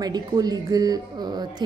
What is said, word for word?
medical legal uh, thing.